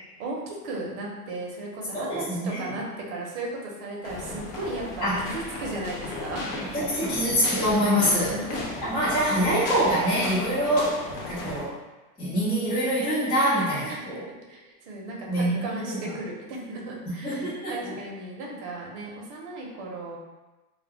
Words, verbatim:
大きくなって、それこそはたちとかなってから、そういうことされたらすっごいやっぱあ、傷つくじゃないですか。全然傷つくと思います。あ、まあ、じゃあ早い方がね、いろいろ、なんかこう、人間いろいろいるんだ、みたいな、こそういうなんかう、達ね、観してくるみたいな。確かになんかね、幼い頃